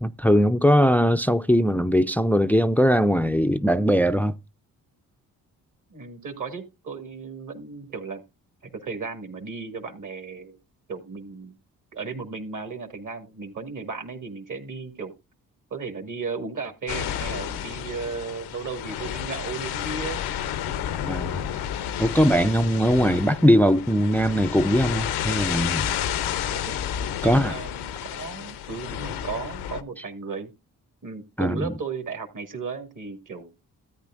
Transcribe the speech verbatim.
Thường ông có ờ, sau khi mà làm việc xong rồi này kia ông có ra ngoài bạn bè rồi không? Ừ, tôi có chứ, tôi vẫn kiểu là phải có thời gian để mà đi cho bạn bè, kiểu mình ở đây một mình mà, nên là thành ra mình có những người bạn ấy thì mình sẽ đi kiểu có thể là đi ờ, uống cà phê này, hay là đi ờ, lâu lâu thì tôi đi nhậu đi uống bia. À. Ủa, có bạn ông ở ngoài Bắc đi vào Nam này cùng với ông không? Hay là có hả? Ờ, có ừ, có có một vài người, ừ, cùng lớp À, tôi đại học ngày xưa ấy, thì kiểu